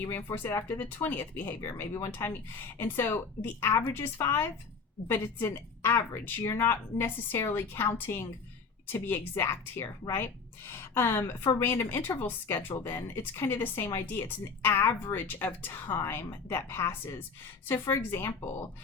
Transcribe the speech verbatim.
You reinforce it after the twentieth behavior, maybe one time. You, and so the average is five, but it's an average. You're not necessarily counting to be exact here, right? Um, for random interval schedule, then, it's kind of the same idea. It's an average of time that passes. So for example,